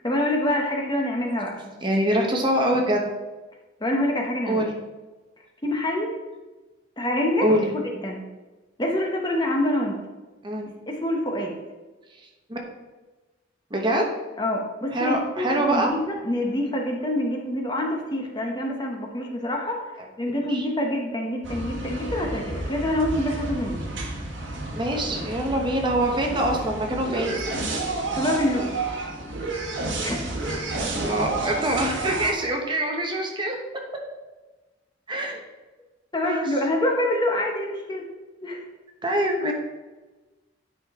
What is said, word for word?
طب انا اقول لك بقى الحاجه حلوه نعملها بقى. يعني دي ريحته صعبه قوي بجد. طب انا هقول لك على حاجه نعملها. قولي. في محل بتاع رنجه قولي. بحبه جدا، لازم نروح ناكل من عنده انا وانت. مم. اسمه الفؤاد. بجد؟ اه بصي حلو حلو بقى. نضيفه نضيفه جدا، بنجيب بيبقى عنده فسيخ يعني كمان، بس انا ما باكلوش بصراحه. بنجيبه نضيفه جدا جدا جدا جدا هتعجبك. لازم انا وانت بس ناكل. ماشي يلا بينا. هو فين ده اصلا؟ مكانه فين؟ تمام النور. ماشي اوكي مفيش مشكله. تمام النور هنروح نعمل له عادي مش مشكله. طيب